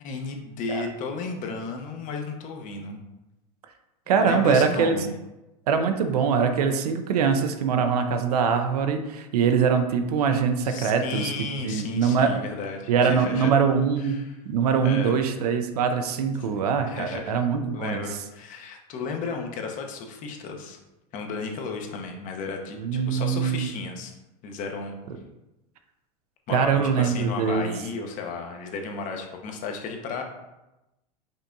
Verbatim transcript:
N D, tô lembrando, mas não tô ouvindo. Lembro Caramba, era esse aqueles. nome. Era muito bom, era aqueles cinco crianças que moravam na casa da árvore e eles eram tipo agentes secretos que Sim, e sim, sim, número, verdade. e era nu- número um, número um, É, dois, três, quatro, cinco. Ah, cara, era muito bom lembro. isso. Tu lembra um que era só de surfistas? É um da Nickelodeon também, mas era de, tipo, só Hum, surfistinhas. Eles eram, cara, moravam, eu tipo assim, lembro no Havaí, desse. ou sei lá, eles deviam morar, tipo, alguma cidade que é de praia.